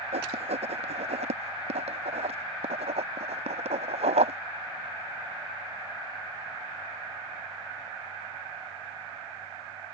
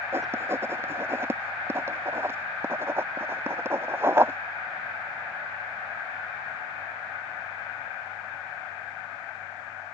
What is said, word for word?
(no speech)